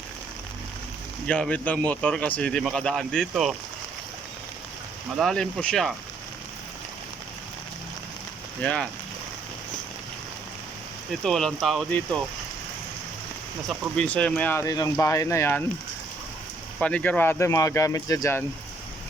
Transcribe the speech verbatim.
gamit ng motor kasi hindi makadaan dito. Malalim po siya. Yan. Ito walang tao dito. Nasa probinsya yung may-ari ng bahay na yan. Panigurado mga gamit niya dyan.